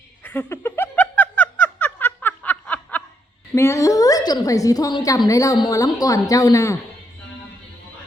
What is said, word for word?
แม่เอ้ยจนข่อยสีทองจำได้แล้วหมอลำก่อนเจ้าน่ะ